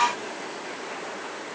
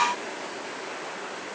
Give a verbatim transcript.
(no speech)